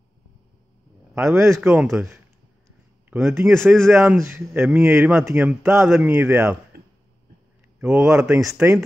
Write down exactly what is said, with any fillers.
Faz bem as contas. Quando eu tinha seis anos, a minha irmã tinha metade da minha idade. Eu agora tenho setenta.